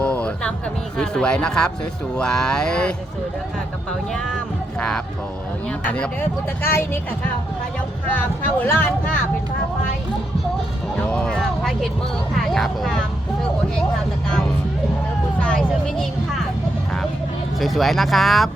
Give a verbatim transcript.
โอ้น้ำก็มีค่ะสวยๆนะครับสวยๆสวยๆด้วยค่ะกระเป๋าย่ามครับผมอันนี้ก็เด้อกุตะไก่นี่ค่ะข้าวข้าวยำคามข้าวล้านค่ะเป็นผ้าไฟยำคามผ้าเข็นมือค่ะยำคามเสื้อโอเองข้าวตะเกาเสื้อผู้ชายเสื้อไม่ยิงค่ะครับสวยๆนะครับ